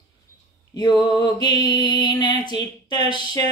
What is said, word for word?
योगेन चित्तस्य